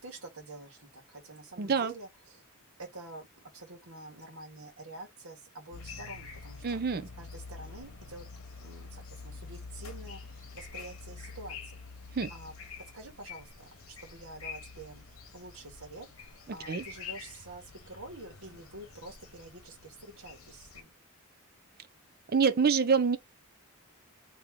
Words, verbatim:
ты что-то делаешь не так. Хотя на самом Да. деле это абсолютно нормальная реакция с обоих сторон, потому что Угу. с каждой стороны идет, соответственно, субъективное восприятие ситуации. Хм. А, подскажи, пожалуйста, чтобы я дала тебе лучший совет, а, Окей. ты живешь со свекровью или вы просто периодически встречаетесь с ним? Нет, мы живем не